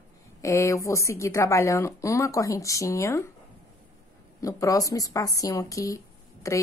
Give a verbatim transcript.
É, eu vou seguir trabalhando uma correntinha no próximo espacinho aqui,